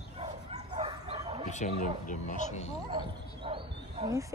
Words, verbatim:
It's in the, the mushroom.